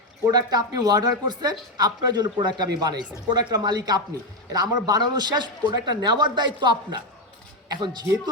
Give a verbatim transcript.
প্রোডাক্টটা আপনি অর্ডার করছেন, আপনার জন্য প্রোডাক্টটা আমি বানাইছি, প্রোডাক্টটা মালিক আপনি, এটা আমার বানানো শেষ, প্রোডাক্টটা নেওয়ার দায়িত্ব আপনার। এখন যেহেতু